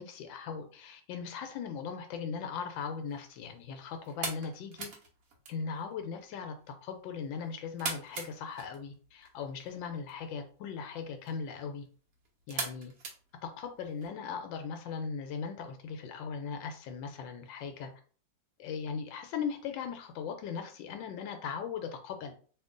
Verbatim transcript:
نفسي أحوّل يعني بس حاسة إن الموضوع محتاج إن أنا أعرف أعوّد نفسي، يعني هي الخطوة بقى إن أنا تيجي إن أعوّد نفسي على التقبُّل إن أنا مش لازم أعمل الحاجة صح أوي، أو مش لازم أعمل الحاجة كل حاجة كاملة أوي، يعني أتقبّل إن أنا أقدر مثلًا زي ما أنت قُلت لي في الأول إن أنا أقسّم مثلًا الحاجة، آآ يعني حاسة إني محتاجة أعمل خطوات لنفسي أنا إن أنا أتعوّد أتقبّل.